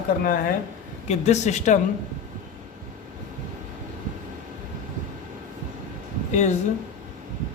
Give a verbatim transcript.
करना है कि दिस सिस्टम इज